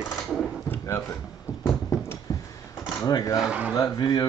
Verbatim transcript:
Epic. Alright guys, well that video